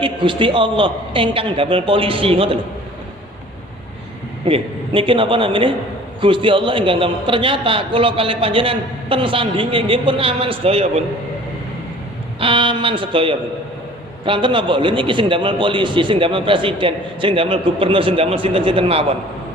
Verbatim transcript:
Gusti Allah ingkang damel polisi ngoten lho. Nggih, niki napa namanya? Gusti Allah ingkang damel. Ternyata kula kalih panjenengan ten sandinge nggih pun aman sedaya pun. Aman sedaya pun. Kanten napa? Lha niki sing damel polisi, sing damel presiden, sing damel gubernur, sing damel sinten-sinten mawon.